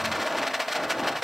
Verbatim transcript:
(no speech)